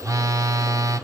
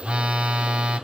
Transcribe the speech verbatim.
(no speech)